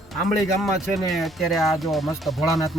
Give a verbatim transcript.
આંબળી ગામમાં છે ને અત્યારે આ જો મસ્ત ભોળાનાથ